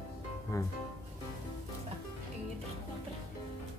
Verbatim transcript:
Hmm.